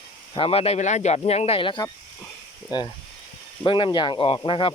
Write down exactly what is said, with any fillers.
ถามว่าได้เวลาหยอดยังได้แล้วครับเออเบื้องน้ำยางออกนะครับ